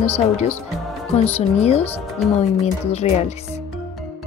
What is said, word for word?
dinosaurios con sonidos y movimientos reales.